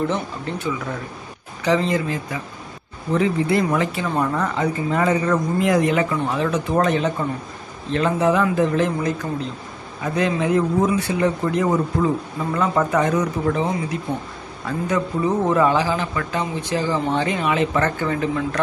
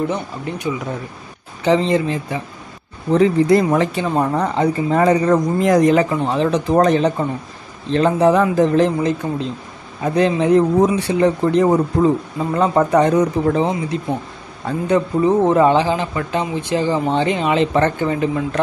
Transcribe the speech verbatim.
விடும் அப்படின்னு சொல்கிறாரு கவிஞர் மேத்தா. ஒரு விதை முளைக்கணுமானா அதுக்கு மேலே இருக்கிற பூமியை அது இழக்கணும், அதோட தோலை இழக்கணும், இழந்தால் தான் அந்த விலை முளைக்க முடியும். அதே மாதிரி ஊர்ந்து செல்லக்கூடிய ஒரு புழு நம்மலாம் பார்த்து அருவறுப்பு படவும் மிதிப்போம். அந்த புழு ஒரு அழகான பட்டாம்பூச்சியாக மாறி நாளை பறக்க வேண்டுமென்றால்